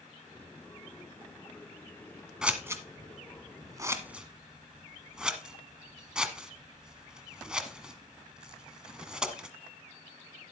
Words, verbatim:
(no speech)